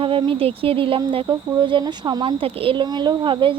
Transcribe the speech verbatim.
ভাবে আমি দেখিয়ে দিলাম, দেখো পুরো যেন সমান থাকে, এলোমেলোভাবে